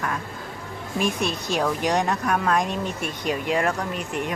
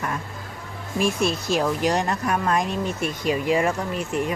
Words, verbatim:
ค่ะมีสีเขียวเยอะนะคะไม้นี้มีสีเขียวเยอะแล้วก็มีสี